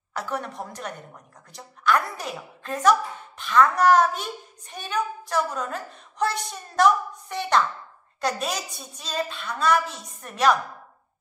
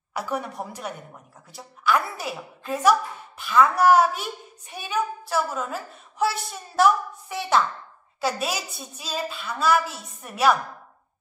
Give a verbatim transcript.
아, 그거는 범죄가 되는 거니까. 그죠? 안 돼요. 그래서 방압이 세력적으로는 훨씬 더 세다. 그러니까 내 지지에 방압이 있으면